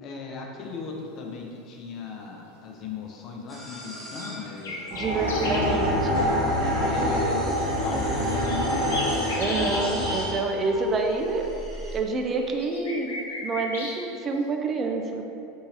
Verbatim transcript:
É, aquele outro também que tinha as emoções lá, como que chama? É... Divertidamente. Uhum. Então, esse daí, eu diria que não é nem filme para criança.